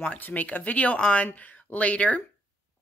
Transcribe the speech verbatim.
want to make a video on later.